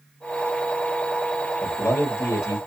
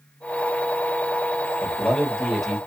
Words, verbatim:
A blood of deity